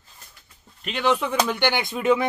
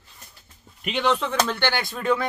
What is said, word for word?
ठीक है दोस्तों, फिर मिलते हैं नेक्स्ट वीडियो में।